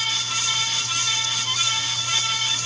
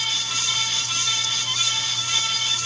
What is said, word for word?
(no speech)